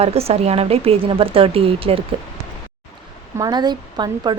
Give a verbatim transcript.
சரியான விடை page number thirty எயிட்டில் இருக்குது. மனதை பண்படு